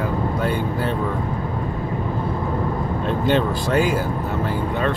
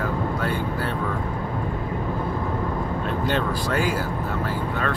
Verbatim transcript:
They never, they've never said. I mean, they're